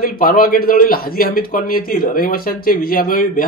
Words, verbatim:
पारवा गेटजवळील हाजी Hamid colony येथील रहिवाशांचे विजयाभावी